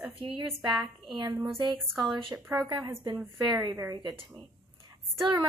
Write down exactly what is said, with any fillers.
a few years back, and the Mosaic Scholarship Program has been very, very good to me. Still remember